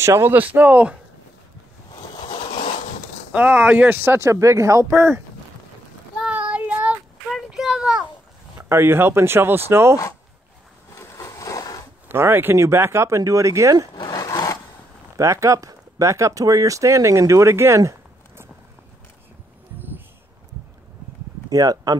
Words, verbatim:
Shovel the snow. Oh, you're such a big helper. Are you helping shovel snow? All right, can you back up and do it again? Back up, back up to where you're standing and do it again. Yeah, I'm